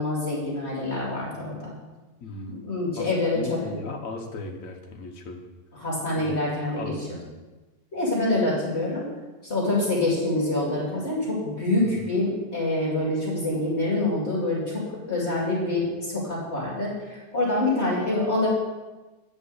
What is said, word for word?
zengin aileler vardı orada. Imm, ç evleri Hastaneye çok ya az da giderken geçiyordun. Hastaneye giderken de geçiyordum. Neyse ben öyle hatırlıyorum. İşte otobüsle geçtiğimiz yolları kazıyorum. Çok büyük bir, eee, böyle çok zenginlerin olduğu böyle çok özenli bir sokak vardı. Oradan bir tane ev alıp